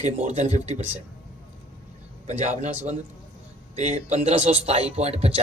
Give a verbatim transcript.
ਕਿ more than fifty percent Punjab ਨਾਲ ਸੰਬੰਧਿਤ ਤੇ ਪੰਦਰਾਂ ਸੌ ਸਤਾਈ ਪੁਆਇੰਟ